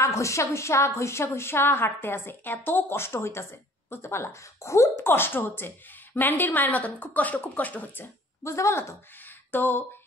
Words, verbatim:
ঘষা ঘষা ঘষা ঘষা হাঁটতে আসে, এত কষ্ট হইতেছে, বুঝতে পারলা? খুব কষ্ট হচ্ছে, ম্যান্ডির মায়ের মতন খুব কষ্ট খুব কষ্ট হচ্ছে, বুঝতে পারলা তো? তো